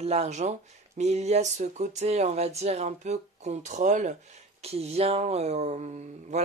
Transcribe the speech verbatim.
l'argent, mais il y a ce côté, on va dire, un peu contrôle qui vient, euh, voilà.